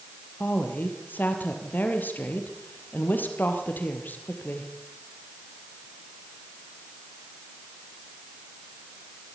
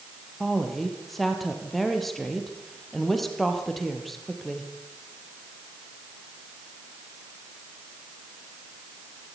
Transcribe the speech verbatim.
Polly sat up very straight and whisked off the tears quickly.